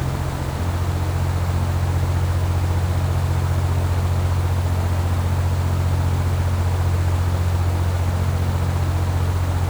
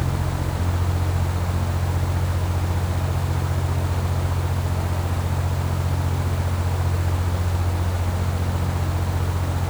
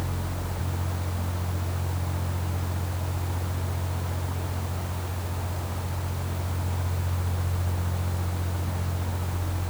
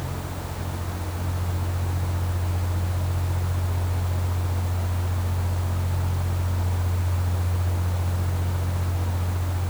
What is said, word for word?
(no speech)